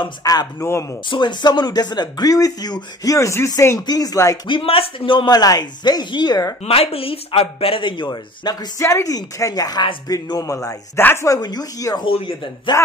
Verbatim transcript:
becomes abnormal. So when someone who doesn't agree with you hears you saying things like, we must normalize, they hear, my beliefs are better than yours. Now, Christianity in Kenya has been normalized. That's why when you hear holier than thou,